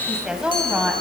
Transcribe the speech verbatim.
He says, all right,